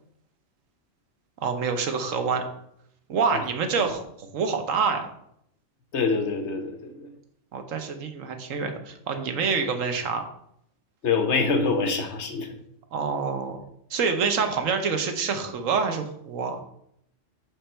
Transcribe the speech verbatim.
哦，没有，是个河湾。哇，你们这湖好大呀！对对对对对对对，哦，但是离你们还挺远的。哦，你们也有一个温莎。对我们也有个温莎，是的。哦，所以温莎旁边这个是是河还是湖啊？